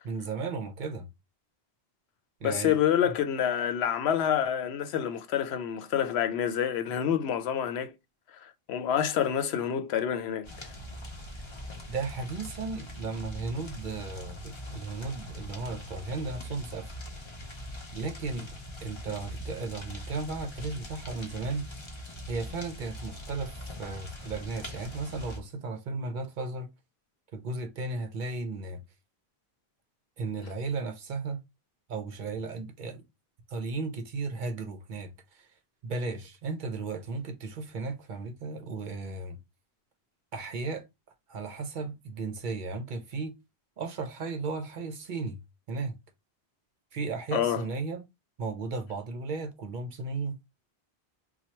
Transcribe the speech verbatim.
من زمان هم كده بس هي يعني. بيقول لك ان اللي عملها الناس اللي مختلفة من مختلف الأجناس، زي الهنود معظمها هناك، وأشطر الناس الهنود تقريبا هناك. ده حديثا لما الهنود الهنود اللي هم بتوع الهند نفسهم سافروا. لكن انت هتك- لو بنتكلم بقى على التاريخ بتاعها من زمان، هي فعلا كانت مختلف آه، في الأجناس. يعني انت مثلا لو بصيت على فيلم جاد فازر في الجزء التاني هتلاقي إن إن العيلة نفسها، أو مش العيلة، أج- إيطاليين كتير هاجروا هناك. بلاش، انت دلوقتي ممكن تشوف هناك في أمريكا وأحياء على حسب الجنسية. يعني ممكن في أشهر حي اللي هو الحي الصيني هناك، في أحياء اه. صينية موجودة في بعض الولايات كلهم صينيين.